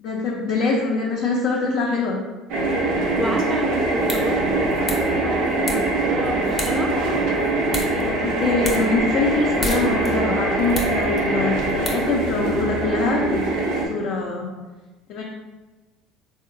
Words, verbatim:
ده طب ده لازم بجد عشان الصور تطلع حلوة. وعارفه لما كنت بصورها كنت بصورها بالصوره. اوكي لازم الفلترز كلها موجودة هبعتهم لك لو ممكن تبقى موجودة كلها في الصورة تبقى